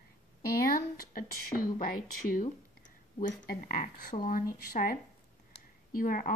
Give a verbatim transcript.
and a two by two with an axle on each side. You are